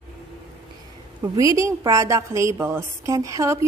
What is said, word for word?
Reading product labels can help you